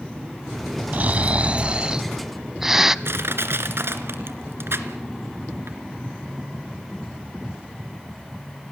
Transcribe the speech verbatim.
(no speech)